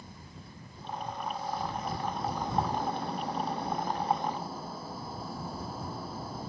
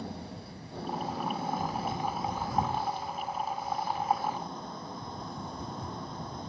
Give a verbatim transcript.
(no speech)